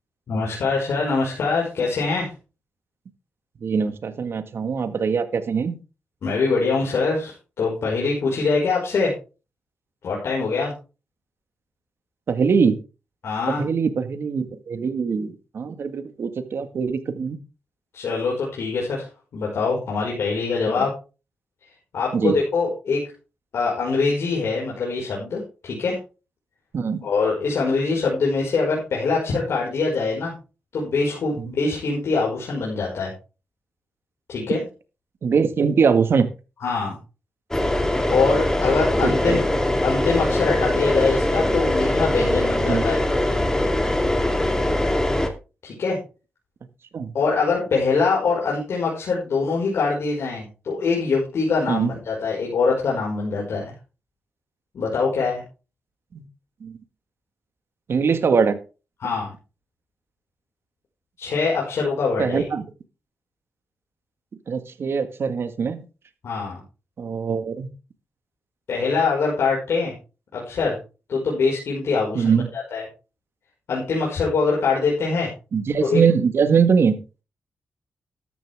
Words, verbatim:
नमस्कार सर, नमस्कार। कैसे हैं? जी नमस्कार सर, मैं अच्छा हूँ। आप बताइए, आप कैसे हैं? मैं भी बढ़िया हूँ सर। तो पहेली पूछी जाए क्या आपसे? बहुत टाइम हो गया। पहेली। हाँ। पहेली पहेली पहेली। हाँ सर, बिल्कुल पूछ सकते हो आप, कोई दिक्कत नहीं। चलो तो ठीक है सर। बताओ हमारी पहेली का जवाब। आपको जी। देखो, एक अ, अंग्रेजी है, मतलब ये शब्द, ठीक है। हाँ। और इस अंग्रेजी शब्द में से अगर पहला अक्षर काट दिया जाए ना, तो बेशकूब हम्म। बेशकीमती आभूषण बन जाता है। ठीक है। बेशकीमती आभूषण। हाँ। और अगर ठीक है। अंतिम अंतिम अक्षर हटा दिया जाए इसका, तो मीठा व्यंजन बन जाता हम्म। है। ठीक है। अच्छा। और अगर पहला और अंतिम अक्षर दोनों ही काट दिए जाएं, तो एक युवती का नाम हम्म। बन जाता है, एक औरत का नाम बन जाता है। बताओ क्या है? इंग्लिश का वर्ड है। हाँ। छह अक्षरों का वर्ड है ये। पहला। अच्छा, छह अक्षर हैं इसमें। हाँ। और। पहला अगर काटे अक्षर, तो तो बेशकीमती आभूषण बन हम्म। जाता है। अंतिम अक्षर को अगर काट देते हैं, तो एक। जैस्मिन, जैस्मिन तो नहीं है?